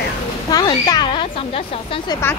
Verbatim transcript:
它很大了，它长比较小，三岁八。